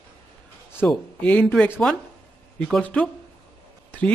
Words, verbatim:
So a into x one equals to